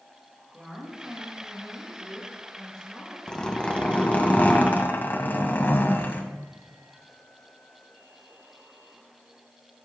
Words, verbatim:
One can be big and small.